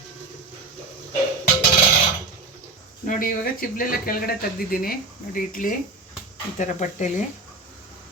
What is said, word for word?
ನೋಡಿ ಇವಾಗ ಚಿಬ್ಲೆಲ್ಲ ಕೆಳಗಡೆ ತೆಗ್ದಿದ್ದೀನಿ ನೋಡಿ. ಇಡ್ಲಿ ಈ ಥರ ಬಟ್ಟೆಲಿ